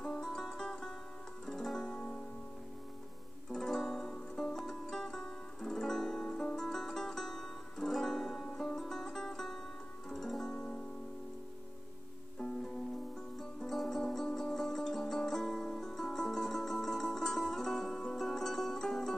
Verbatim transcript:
(no speech)